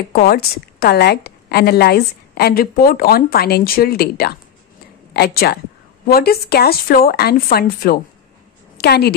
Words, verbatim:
records, collect, analyze, and report on financial data. H R. What is cash flow and fund flow? Candidate.